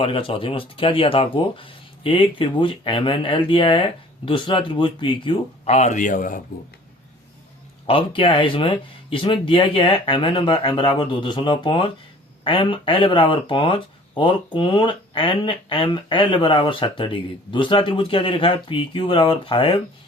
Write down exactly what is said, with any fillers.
का चौथे में क्या दिया था आपको, एक त्रिभुज एम एन एल दिया है, दूसरा त्रिभुज पी क्यू आर दिया हुआ है आपको। अब क्या है इसमें, इसमें दिया गया है एम एन एम बराबर दो दशमलव पांच, एम एल बराबर पांच और कोण एन एम एल बराबर सत्तर डिग्री। दूसरा त्रिभुज क्या दे रखा है, पी क्यू बराबर फाइव